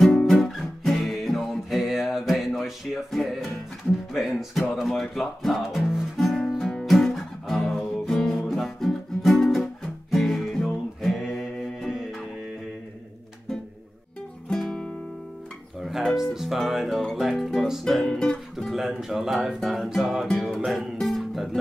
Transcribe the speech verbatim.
Hin und her, wenn euch schief geht, wenn's grad einmal glatt läuft. Augen ab, hin und her. Perhaps this final act was meant to cleanse your lifetime's argument.